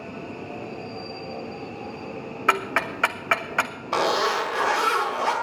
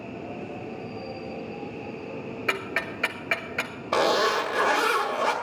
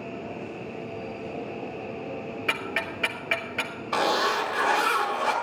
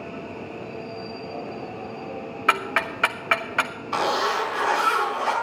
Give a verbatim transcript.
(no speech)